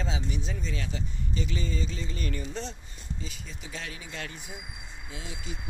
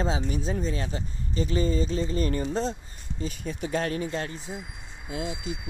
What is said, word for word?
हानिदिन्छ नि फेरि यहाँ त एक्लै एक्लै एक्लै हिँड्यो भने त यस्तो गाडी नै गाडी छ